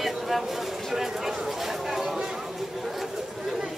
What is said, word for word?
చూడండి.